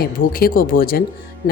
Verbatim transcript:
भूखे को भोजन